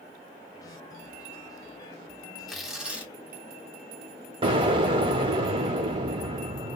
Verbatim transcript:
(no speech)